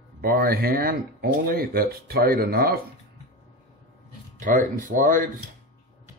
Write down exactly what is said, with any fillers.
by hand only. That's tight enough. Tighten slides.